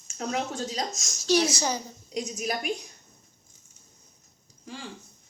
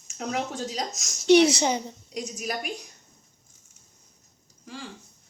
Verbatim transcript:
আমরাও পুজো দিলাম। এই যে জিলাপি। হুম